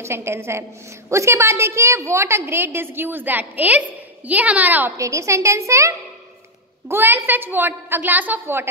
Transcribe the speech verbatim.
Sentence है। उसके बाद देखिए what a great डिस्ग्यूज that is, ये हमारा ऑप्टेटिव सेंटेंस है। Go and fetch what a glass of water,